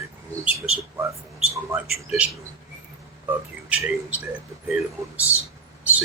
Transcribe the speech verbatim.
on submissive platforms, unlike traditional uh, queue chains that depend on the